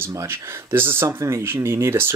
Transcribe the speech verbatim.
as much. This is something that you need to